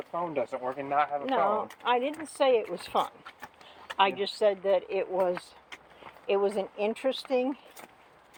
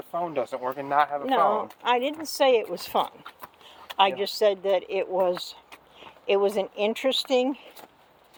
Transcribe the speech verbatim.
The phone doesn't work and not have a no, phone. No, I didn't say it was fun. I yeah. just said that it was, it was an interesting